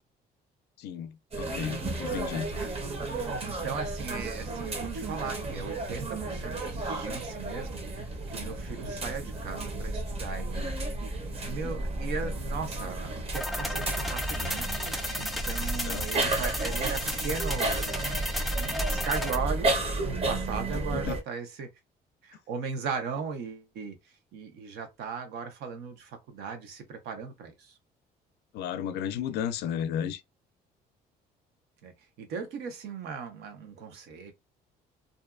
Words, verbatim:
Sim, entendi. Então, assim, é, assim, eu vou te falar que é oitenta por cento das vezes mesmo que meu filho saia de casa para estudar. E, meu, e, nossa, então, ele era pequeno, piscar de olhos, passado, agora já tá esse homenzarão e, e, e já tá agora falando de faculdade, se preparando para isso. Claro, uma grande mudança, na verdade. Né? Então eu queria assim uma, uma- um conselho,